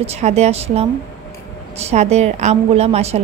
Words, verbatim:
ছাদে আসলাম, ছাদের আমগুলা মাশাআল্লাহ